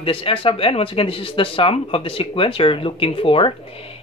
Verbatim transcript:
This S sub n, once again, this is the sum of the sequence you're looking for.